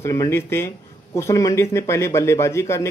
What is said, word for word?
कुशल मेंडिस थे। कुशल मेंडिस ने पहले बल्लेबाजी करने